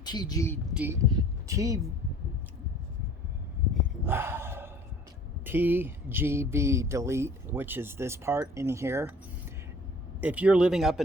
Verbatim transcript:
T G D T T G V delete, which is this part in here. If you're living up in